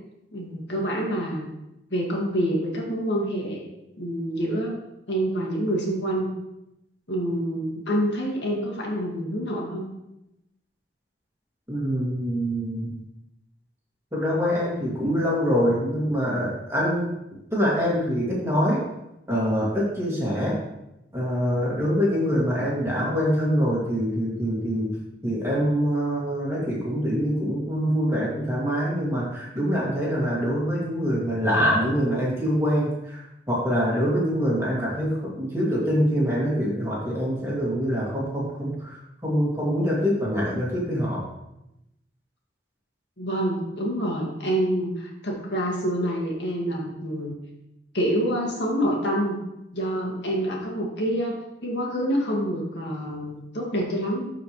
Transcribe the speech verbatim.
Cơ bản là về công việc, về các mối quan hệ ừm, giữa em và những người xung quanh. Ừm, anh thấy em có phải là một người hướng nội không? Ừm, Thực ra với em thì cũng lâu rồi, nhưng mà anh, tức là em thì ít nói, ờ, ít chia sẻ. Ờ, Đối với những người mà em đã quen thân rồi thì thì thì thì thì em ờ, nói chuyện cũng tự nhiên, cũng vui vẻ, cũng thoải mái. Nhưng mà đúng là anh thấy rằng là đối với những người mà lạ, những người mà em chưa quen, hoặc là đối với những người mà em cảm thấy kh- thiếu tự tin khi mà em nói chuyện với họ, thì em sẽ gần như là không không không không không muốn giao tiếp và ngại giao tiếp với họ. Vâng, đúng rồi. Em thực ra xưa nay em là một người kiểu ờ, sống nội tâm, do em đã có một cái ờ, cái quá khứ nó không được ờ, tốt đẹp cho lắm.